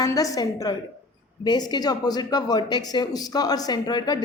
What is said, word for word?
And the centroid. Base के जो opposite का वर्टेक्स है उसका और सेंट्रॉइड का